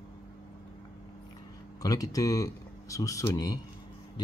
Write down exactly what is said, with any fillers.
Kalau kita susun ni,